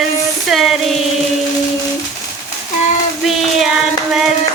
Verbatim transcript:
anniversary. Happy anniversary.